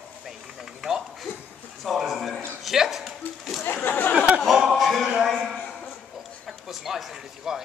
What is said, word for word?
Maybe, maybe not. It's hard, isn't it? Yep. What could I? Well, I can put some ice in it if you like.